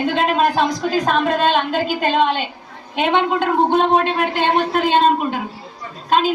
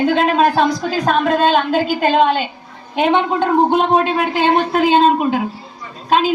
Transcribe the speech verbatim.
ఎందుకంటే మన సంస్కృతి సాంప్రదాయాలు అందరికీ తెలవాలి. ఏమనుకుంటారు, ముగ్గుల పోటీ పెడితే ఏమొస్తుంది అని అనుకుంటారు. కానీ